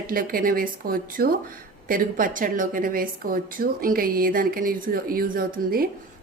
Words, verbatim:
అట్లకైనా వేసుకోవచ్చు, పెరుగు పచ్చడిలోకైనా వేసుకోవచ్చు, ఇంకా ఏ దానికైనా యూజ్ యూజ్ అవుతుంది.